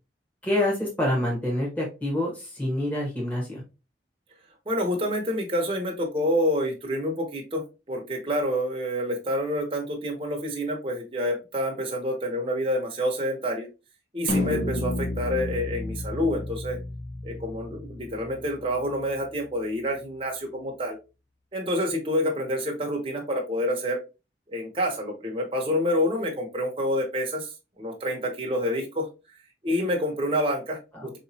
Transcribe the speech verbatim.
¿Qué haces para mantenerte activo sin ir al gimnasio? Bueno, justamente en mi caso a mí me tocó instruirme un poquito, porque claro, eh, al estar tanto tiempo en la oficina, pues ya estaba empezando a tener una vida demasiado sedentaria y sí me empezó a afectar eh, eh, en mi salud. Entonces, eh, como n- literalmente el trabajo no me deja tiempo de ir al gimnasio como tal, entonces sí tuve que aprender ciertas rutinas para poder hacer en casa. Lo primer paso número uno, me compré un juego de pesas, unos treinta kilos de discos, y me compré una banca.